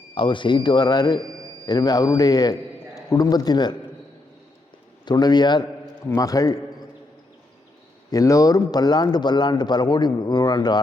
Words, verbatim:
அவர் செய்துட்டு வர்றாரு. எனவே அவருடைய குடும்பத்தினர், துணைவியார், மகள் எல்லோரும் பல்லாண்டு பல்லாண்டு பல கோடி நூறாண்டு